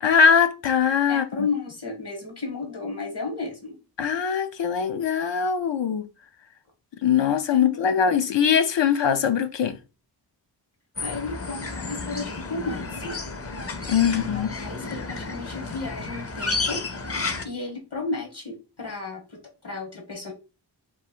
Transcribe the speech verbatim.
Ah, É a tá. pronúncia mesmo que mudou, mas é o mesmo. Ah, que legal. Nossa, muito legal isso. E esse filme fala sobre o quê? Aí ele conta uma história de romance. É, um Uhum. rapaz que ele praticamente viaja no tempo e ele promete para para outra pessoa